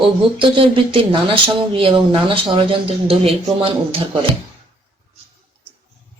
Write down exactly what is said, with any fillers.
ও গুপ্তচর বৃত্তির নানা সামগ্রী এবং নানা ষড়যন্ত্রের দলিল প্রমাণ উদ্ধার করে।